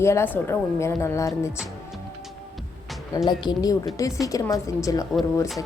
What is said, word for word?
ரியலாக சொல்கிறேன், உண்மையான நல்லா இருந்துச்சு. நல்லா கிண்டி விட்டுட்டு சீக்கிரமாக செஞ்சிடலாம். ஒரு ஒரு செகண்ட்